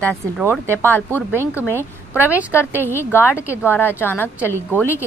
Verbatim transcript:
तहसील road Depalpur bank में प्रवेश करते ही गार्ड के द्वारा अचानक चली गोली के